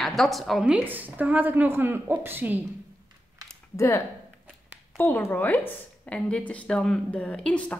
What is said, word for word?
Ja, dat al niet. Dan had ik nog een optie, de Polaroid. En dit is dan de Instax